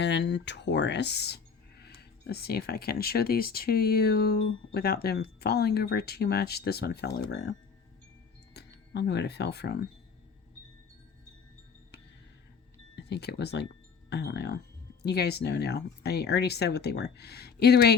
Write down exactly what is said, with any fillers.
and Taurus. Let's see if I can show these to you without them falling over too much. This one fell over. I don't know what it fell from. I think it was like, I don't know. You guys know now. I already said what they were. Either way,